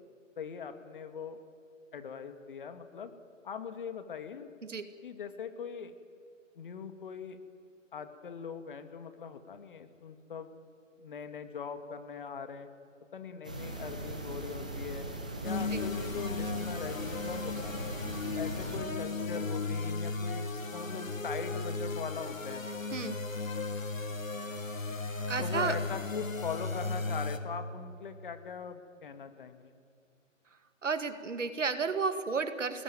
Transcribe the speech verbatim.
सही आपने वो एडवाइस दिया। मतलब आप मुझे ये बताइए जी। कि जैसे कोई न्यू कोई आजकल लोग हैं जो मतलब होता नहीं है उन सब नए-नए जॉब करने आ रहे हैं, पता नहीं नई-नई अर्निंग हो रही होती है या जी। कोई भी जो लिसनर है मतलब होता नहीं ऐसे कोई कल्चर रूटीन या कोई मतलब टाइट बजट वाला होता है। हुँ। तो वो ऐसा ऐसा कुछ फॉलो करना चाह रहे हैं, तो आप उनके लिए क्या-क्या कहना चाहेंगे? अ, जित देखिए अगर वो अफ़ोर्ड कर